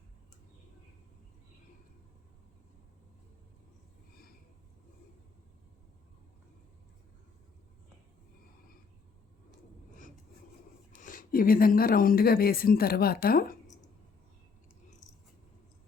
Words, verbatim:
ఈ విధంగా రౌండ్గా వేసిన తర్వాత